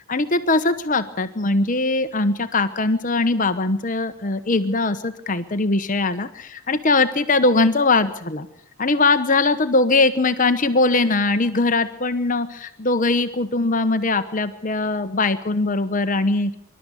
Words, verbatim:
आणि ते तसंच वागतात. म्हणजे आमच्या काकांचं आणि बाबांचं अ, एकदा असंच काहीतरी विषय आला आणि त्यावरती त्या दोघांचा वाद झाला आणि वाद झाला तर दोघे एकमेकांशी बोलेना आणि घरात पण अ, दोघंही कुटुंबामध्ये आपल्या-आपल्या बायकोंबरोबर आणि